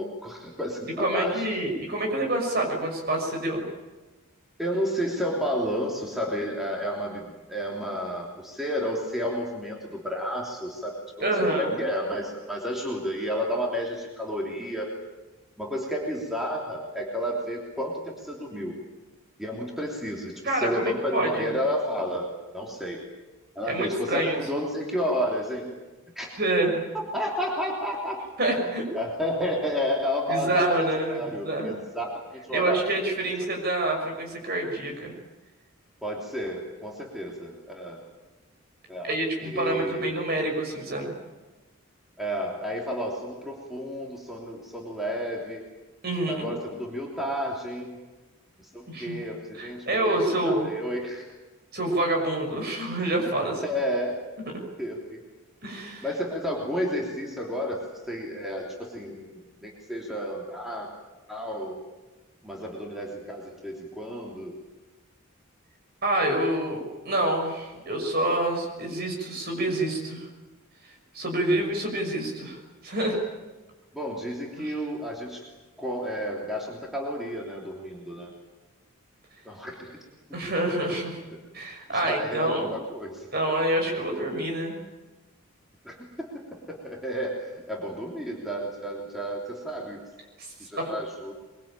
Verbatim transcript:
E como é que, e como é que o negócio sabe quantos passos você deu? Eu não sei se é o balanço, sabe? É é uma, é uma pulseira ou se é o movimento do braço, sabe? Tipo, eu não sei como é que Aham. é, mas, mas ajuda. E ela dá uma média de caloria. Uma coisa que é bizarra é que ela vê quanto tempo você dormiu. E é muito preciso. E, tipo, você Cara, como é levanta que para ir no pode? banheiro, ela fala, não sei. Ela É muito fez, você estranho acordou isso. não sei que horas, hein? É, Ela fala, bizarro, né? sério, Bizarro. exatamente o Eu acho que é a horário. diferença da frequência cardíaca. Pode ser, com certeza. É, Aí é é. tipo um parâmetro bem E numérico, assim, sabe? é, aí fala, ó, sono profundo, sono, sono leve. Agora você Uhum. dormiu tarde, hein? Não sei o quê. Eu falei, gente, É o meu Deus, seu, eu, hein? seu vagabundo. Já fala assim. É. Mas você faz algum exercício agora? Você, é, tipo assim, nem que seja andar, tal, umas abdominais em casa de vez em quando. Ah, eu. Não. Eu só existo, subsisto. Sobrevivo e subsisto. Bom, dizem que o- a gente co- é, gasta muita caloria, né, dormindo, né? Não acredito. Ah, Já é alguma então. coisa. Então, aí eu acho que eu vou dormir, né? É, é bom dormir, tá? Já, já, você sabe que já já ajuda.